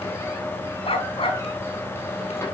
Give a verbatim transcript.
(no speech)